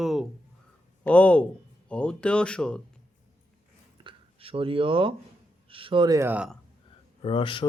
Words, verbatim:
ও ঔতে ওষুধ, সরিয় সরেয়া, রস